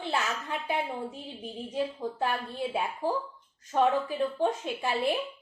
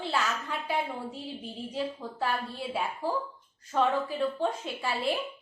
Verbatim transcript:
লাঘাটা নদীর ব্রিজে কোথা গিয়ে দেখো সড়কের ওপর সেকালে